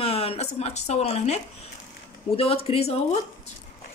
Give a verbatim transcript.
للاسف ما عرفتش اصور وانا هناك. ودوت كريز اهوت